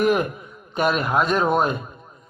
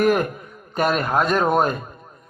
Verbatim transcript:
ત્યારે હાજર હોય